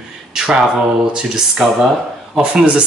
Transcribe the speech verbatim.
travel, to discover. Often there's a